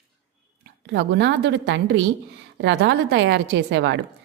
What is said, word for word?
రఘునాథుడి తండ్రి రథాలు తయారు చేసేవాడు.